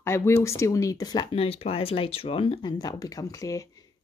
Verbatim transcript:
I will still need the flat nose pliers later on, and that will become clear